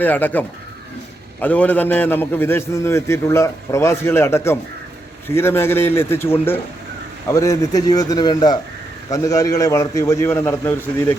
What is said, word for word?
അടക്കം അതുപോലെ തന്നെ നമുക്ക് വിദേശത്ത് നിന്ന് എത്തിയിട്ടുള്ള പ്രവാസികളെ അടക്കം ക്ഷീരമേഖലയിൽ എത്തിച്ചുകൊണ്ട് അവരെ നിത്യജീവിതത്തിന് വേണ്ട കന്നുകാലികളെ വളർത്തി ഉപജീവനം നടത്തുന്ന ഒരു സ്ഥിതിയിലേക്ക്